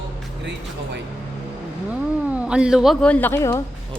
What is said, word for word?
Great Hawaii. Oh, ang luwag oh, laki oh.